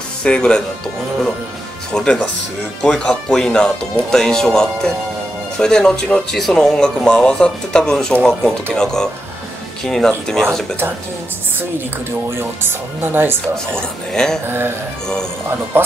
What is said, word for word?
生ぐらいだと思うんだけど、それがすごいかっこいいなと思った印象があって、それで後々その音楽も合わさって多分小学校の時なんか気になって見始めた。水陸両用ってそんなないですからね。そうだね、えーうん、あのバ